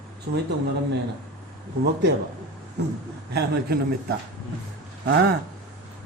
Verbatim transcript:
ꯁꯨꯃꯥꯏꯅ ꯇꯧꯅꯔꯝꯃꯦꯅ ꯈꯨꯝꯃꯛꯇꯦꯕ ꯌꯥꯝꯅ ꯀꯩꯅꯣ ꯅꯨꯃꯤꯠꯇ ꯑꯥ